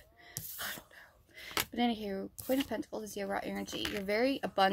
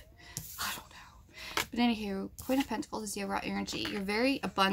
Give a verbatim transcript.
I don't know. But anywho, Queen of Pentacles is your energy. You're very abundant.